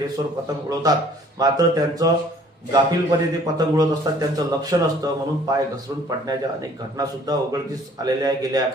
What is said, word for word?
पतंग उडवतात, मात्र त्यांचं गाफीलपणे ते पतंग उडवत असतात, त्यांचं लक्ष नसतं, म्हणून पाय घसरून पडण्याच्या अनेक घटना सुद्धा उघडकीस आलेल्या गेल्या.